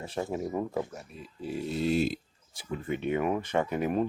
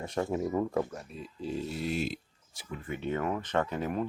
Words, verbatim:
Așa că nebun cap gade e sipul video, așa că nebun